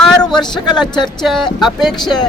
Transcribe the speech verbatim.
ಆರು ವರ್ಷಗಳ ಚರ್ಚೆ, ಅಪೇಕ್ಷೆ